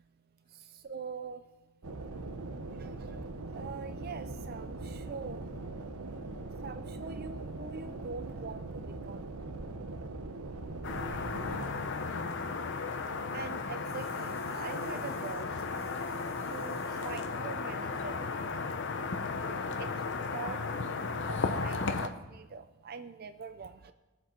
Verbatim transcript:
So, uh, yes, some show, some show you who you don't want to become. And exactly, I had a boss who micromanaged everything. It taught me the kind of freedom I never wanted.